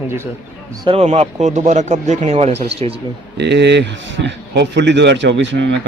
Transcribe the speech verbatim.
जी sir sir हम आपको दोबारा कब देखने वाले हैं सर स्टेज पे? ये होपफुली दो हज़ार चौबीस में मैं